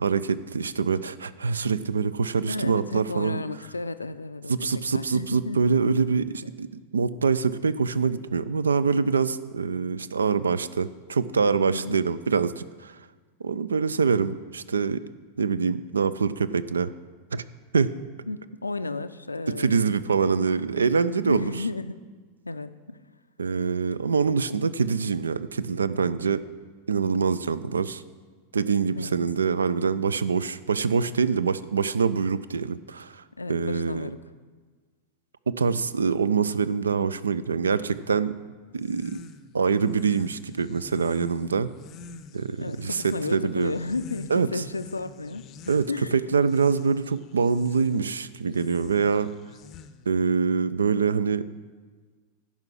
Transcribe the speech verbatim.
Hareketli işte böyle sürekli böyle koşar üstüme Evet, atlar çok falan. oynanmıştı. Evet, evet, evet. Zıp zıp zıp zıp zıp böyle öyle bir işte moddaysa pek hoşuma gitmiyor. Ama daha böyle biraz e, işte ağır başlı. Çok da ağır başlı değil ama birazcık. Onu böyle severim. İşte ne bileyim ne yapılır köpekle. Oynanır. Evet. Frisbee falan hani eğlenceli olur. Evet. Ee, ama onun dışında kediciyim yani. Kediler bence inanılmaz canlılar. Dediğin gibi senin de harbiden başıboş. Başıboş değil de baş- başına buyruk diyelim. Evet, başına Ee, buyruk. o tarz e, olması benim daha hoşuma gidiyor. Yani gerçekten e, ayrı biriymiş gibi mesela yanımda e, Evet, çok panik hissettirebiliyor. oluyor. Evet, Strese atıyor. evet köpekler biraz böyle çok bağımlıymış gibi geliyor veya e, böyle hani